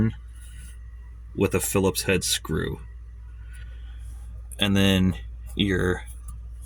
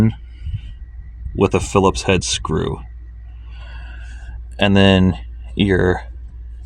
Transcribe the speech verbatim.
with a Phillips head screw. And then your